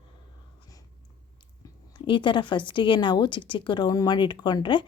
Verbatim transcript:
ಈ ಥರ ಫಸ್ಟಿಗೆ ನಾವು ಚಿಕ್ಕ ಚಿಕ್ಕ ರೌಂಡ್ ಮಾಡಿ ಇಟ್ಕೊಂಡ್ರೆ